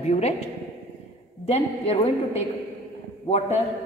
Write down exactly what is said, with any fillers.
burette. Then we are going to take water